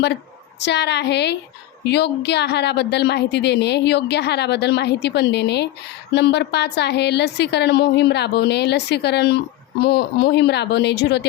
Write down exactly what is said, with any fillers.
Number चार आहे योग्य आहाराबद्दल माहिती देणे, योग्य आहाराबद्दल माहिती पण देणे. नंबर पाच आहे लसीकरण मोहीम राबवणे, लसीकरण मो मोहीम राबवणे झिरो ते